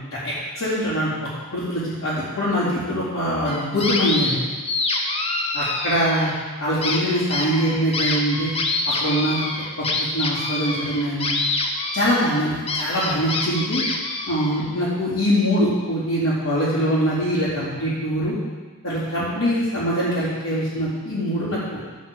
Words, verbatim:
ఎంత ఎక్సలెంట్ అన్నాడు. ప్రకృతిలో అది కూడా నా జీవితంలో ఒక అద్భుతమైంది. అక్కడ వాళ్ళకి ఏంటి సాయం చేయడం, అక్కడ ఉన్న ప్రకృతిని ఆస్వాదించడం చాలా బాగుంది, చాలా బాగా నచ్చింది నాకు. ఈ మూడు ఒకటి నా కాలేజీలో ఉన్నది, ఇలా కంపెనీ టూరు, తర్వాత కంపెనీ సమాజానికి హెల్ప్ చేయాల్సిన ఈ మూడు నాకు